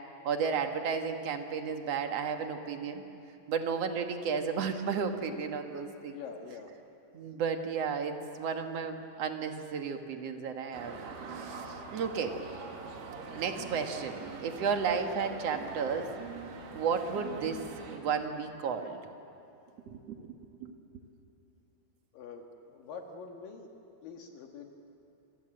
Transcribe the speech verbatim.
or their advertising campaign is bad, I have an opinion. But no one really cares about my opinion on those things. Yeah, yeah. But yeah, it's one of my unnecessary opinions that I have. Okay, next question. If your life had chapters, what would this one be called? Uh, what would be? Please repeat.